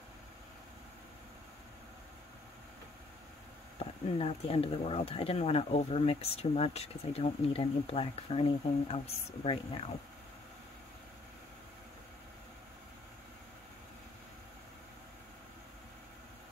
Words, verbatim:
But not the end of the world. I didn't want to over mix too much because I don't need any black for anything else right now.